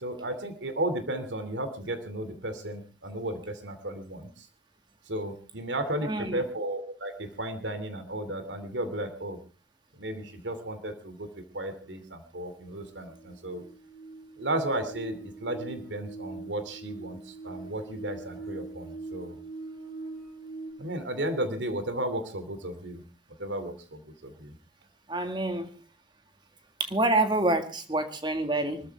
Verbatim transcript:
So I think it all depends on you have to get to know the person and know what the person actually wants. So you may actually prepare Mm. for like a fine dining and all that, and the girl be like, oh, maybe she just wanted to go to a quiet place and talk, you know, those kind of things. So that's why I say it largely depends on what she wants and what you guys agree upon. So I mean, at the end of the day, whatever works for both of you, whatever works for both of you. I mean, whatever works works for anybody.